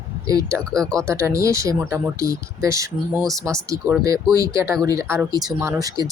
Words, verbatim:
এইটা কথাটা নিয়ে সে মোটামুটি বেশ মৌজ মাস্তি করবে। ওই ক্যাটাগরির আরও কিছু মানুষকে